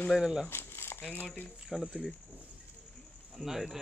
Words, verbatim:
കണ്ടത്തില്